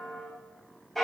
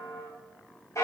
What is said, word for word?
(no speech)